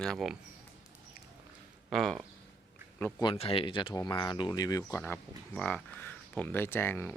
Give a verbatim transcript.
นะครับผมก็รบกวนใครจะโทรมาดูรีวิวก่อนนะครับผมว่าผมได้แจ้ง